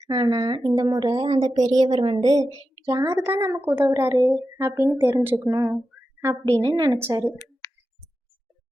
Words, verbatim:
ஆனா, இந்த முறை அந்த பெரியவர் வந்து யாரு தான் நமக்கு உதவுறாரு அப்படின்னு தெரிஞ்சுக்கணும் அப்படின்னு நினைச்சாரு.